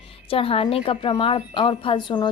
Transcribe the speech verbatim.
चढ़ाने का प्रमाण और फल सुनो।